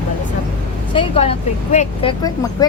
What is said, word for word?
Sabi ko, quick, quick, quick, mag-quick.